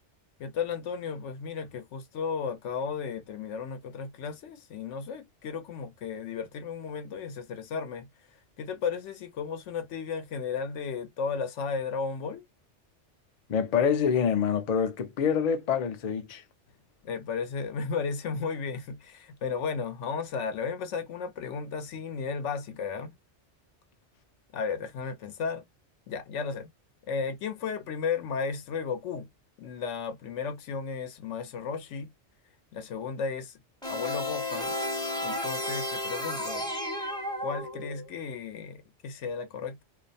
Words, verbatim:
¿Qué tal, Antonio? Pues mira que justo acabo de terminar una que otras clases y no sé, quiero como que divertirme un momento y desestresarme. ¿Qué te parece si comemos una trivia en general de toda la saga de Dragon Ball? Me parece bien, hermano, pero el que pierde paga el ceviche. Me parece, me parece muy bien. Pero bueno, vamos a darle. Voy a empezar con una pregunta así, nivel básica, ¿ya? A ver, déjame pensar. Ya, ya lo sé. Eh, ¿quién fue el primer maestro de Goku? La primera opción es Maestro Roshi. La segunda es Abuelo Gohan. Entonces te pregunto, ¿cuál crees que, que sea la correcta?